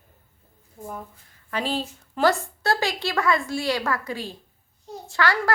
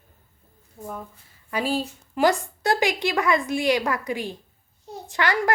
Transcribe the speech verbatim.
वा, आणि मस्तपैकी भाजली आहे भाकरी, छान.